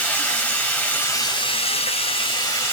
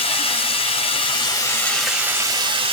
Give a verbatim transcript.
(no speech)